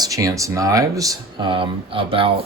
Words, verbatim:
Chance Knives um, about